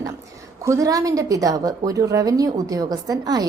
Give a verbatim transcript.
ഖുദ്റാമിന്റെ പിതാവ് ഒരു റവന്യൂ ഉദ്യോഗസ്ഥൻ ആയിരുന്നു.